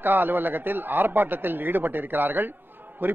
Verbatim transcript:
அலுவலகத்தில் ஆர்ப்பாட்டத்தில் ஈடுபட்டிருக்கிறார்கள்.